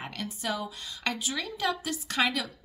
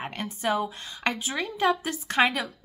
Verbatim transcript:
And so I dreamed up this kind of